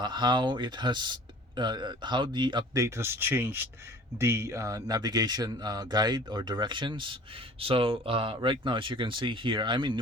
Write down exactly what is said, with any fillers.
how it has uh, how the update has changed the uh, navigation uh, guide or directions. So uh, right now, as you can see here, I'm in